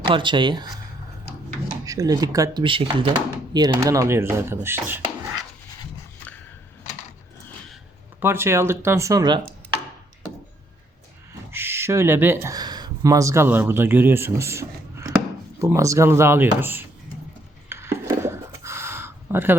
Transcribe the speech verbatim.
parçayı şöyle dikkatli bir şekilde yerinden alıyoruz arkadaşlar. Parçayı aldıktan sonra şöyle bir mazgal var burada, görüyorsunuz. Bu mazgalı da alıyoruz. Arkadaşlar